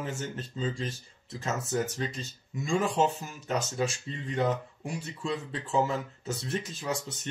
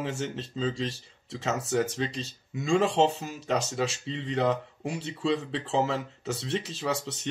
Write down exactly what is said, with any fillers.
sind nicht möglich. Du kannst jetzt wirklich nur noch hoffen, dass sie das Spiel wieder um die Kurve bekommen, dass wirklich was passiert.